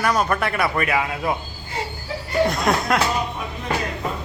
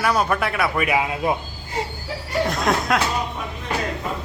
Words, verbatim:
નામાં ફટાકડા ફોડ્યા અને જો